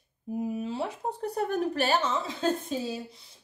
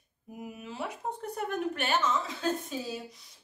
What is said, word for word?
Moi, je pense que ça va nous plaire. Hein. C'est